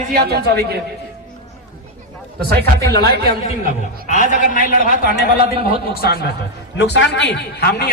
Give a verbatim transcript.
तुम सभी के तो सही खातिर लड़ाई के अंतिम लगो। आज अगर नहीं लड़वा तो आने वाला दिन बहुत नुकसान में। नुकसान की हमने